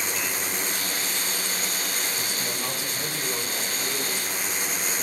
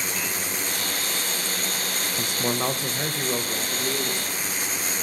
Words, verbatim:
It's more mountain heavy.